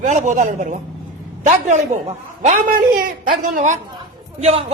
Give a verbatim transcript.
வேலை போதாலும் பாருவா டாக்டர் வேலைக்கு போவா வாமா நீ டாக்டர் வா இங்க வா